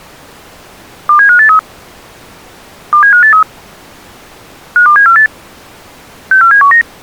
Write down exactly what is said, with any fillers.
(no speech)